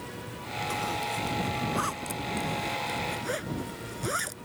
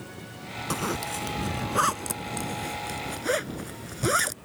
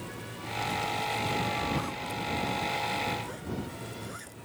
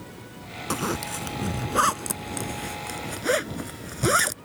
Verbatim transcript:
(no speech)